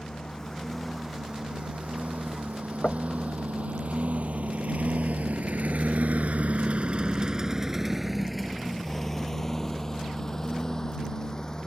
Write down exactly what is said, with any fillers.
(no speech)